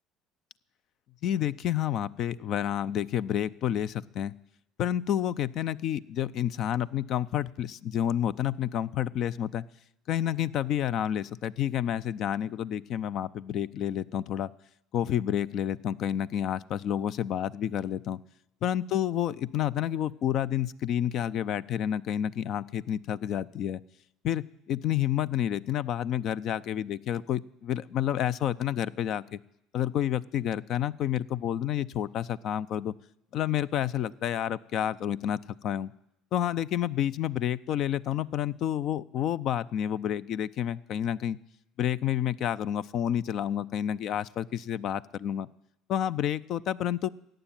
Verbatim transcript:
जी, देखिए हाँ, वहाँ पे वरा देखिए ब्रेक तो ले सकते हैं, परंतु वो कहते हैं ना कि जब इंसान अपनी कम्फ़र्ट प्लेस ज़ोन में होता है ना, अपने कम्फ़र्ट प्लेस में होता है, कहीं न कहीं तभी आराम ले सकता है। ठीक है, मैं ऐसे जाने को तो देखिए मैं वहाँ पे ब्रेक ले लेता हूँ, थोड़ा कॉफ़ी ब्रेक ले लेता हूँ, कहीं न कहीं आस-पास लोगों से बात भी कर लेता हूँ। परंतु वो इतना होता है ना कि वो पूरा दिन स्क्रीन के आगे बैठे रहना, कहीं न कहीं आँखें इतनी थक जाती है। फिर इतनी हिम्मत नहीं रहती ना बाद में घर जाके भी देखिए अगर कोई फिर मतलब ऐसा होता है ना घर पे जाके अगर कोई व्यक्ति घर का ना कोई मेरे को बोल दे ना ये छोटा-सा काम कर दो, मतलब मेरे को ऐसा लगता है यार अब क्या करूँ इतना थका हुआ हूँ। तो हाँ, देखिए मैं बीच में ब्रेक तो ले लेता हूँ ना परंतु वो वो बात नहीं है वो ब्रेक की देखिए मैं कहीं न कहीं ब्रेक में भी मैं क्या करूँगा फ़ोन ही चलाऊँगा, कहीं न कहीं आस-पास किसी से बात कर लूँगा। तो हाँ, ब्रेक तो होता है परंतु